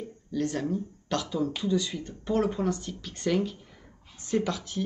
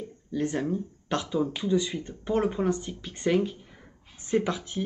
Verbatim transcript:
Les amis, partons tout de suite pour le pronostic Pic cinq. C'est parti.